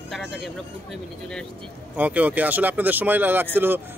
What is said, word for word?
তাড়াতাড়ি আমরা full family চলে আসছি। ওকে ওকে, আসলে আপনাদের সময় লাগছিল